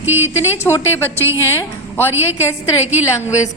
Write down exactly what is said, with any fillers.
कि इतने छोटे बच्चे हैं और ये किस तरह की लैंग्वेज